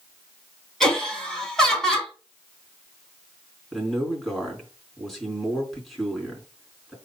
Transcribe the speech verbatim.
But in no regard was he more peculiar